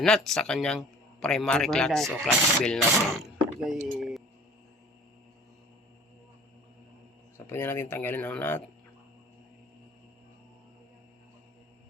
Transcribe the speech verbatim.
nut sa kanyang primary clutch o clutch bell natin. So pwede natin tanggalin ang nut.